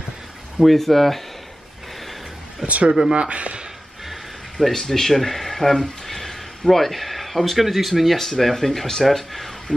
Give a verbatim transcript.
with uh, a Turbomat, latest edition. Um, right, I was going to do something yesterday, I think I said,